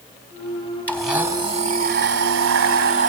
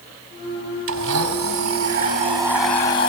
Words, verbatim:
(no speech)